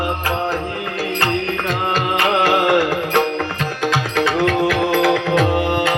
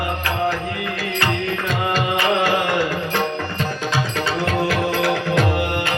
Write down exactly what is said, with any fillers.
पाहिना